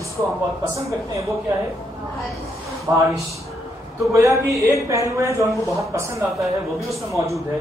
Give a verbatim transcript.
जिसको हम बहुत पसंद करते हैं, वो क्या है? बारिश। तो गोया कि एक पहलू है जो हमको बहुत पसंद आता है, वो भी उसमें मौजूद है।